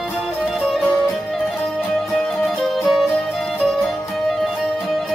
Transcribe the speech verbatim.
(no speech)